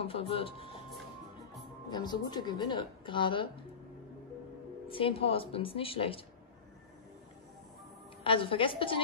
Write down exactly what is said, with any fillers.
verwirrt. Wir haben so gute Gewinne gerade. zehn Power Spins, nicht schlecht. Also vergesst bitte nicht,